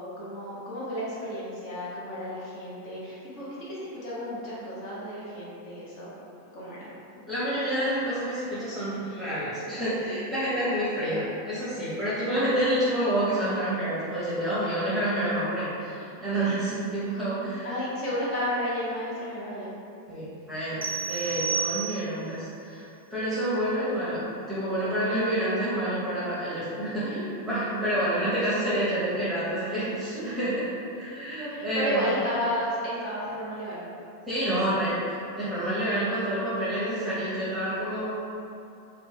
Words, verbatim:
¿Cómo, cómo fue la experiencia? ¿Cómo era la gente? Tipo, viste que se escucha como muchas cosas de la gente, eso. ¿Cómo era? La mayoría de las cosas que se escuchan son raras. La gente es muy fría, eso sí, pero tipo la gente del Chihuahua que son extranjeros, tipo dicen, Dios mío, un extranjero va a morir. Entonces, tipo, Ay, seguro estaba re lleno de extranjeros allá. sí, re, de todos los inmigrantes. Pero eso es bueno y malo. Tipo, bueno para los inmigrantes, malo para ellos. Pero bueno, en este caso sería yo la inmigrante, así que... Pero igual Em, estabas, estabas de forma legal. sí, no, re, de forma legal con todos los papeles necesarios. Yo estaba como